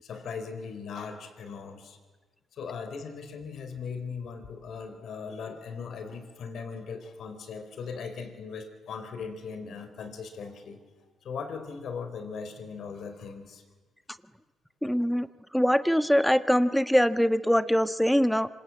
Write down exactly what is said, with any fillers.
surprisingly large amounts. So uh, this understanding has made me want to uh, uh, learn and know every fundamental concept so that I can invest confidently and uh, consistently. So what do you think about the investing and all the things? Mhm. What you said, I completely agree with what you're saying now.